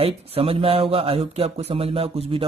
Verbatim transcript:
Right, समझ में आया होगा। आई होप कि आपको समझ में आया। कुछ भी